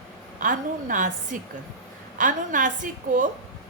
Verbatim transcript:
अनुनासिक। अनुनासिक को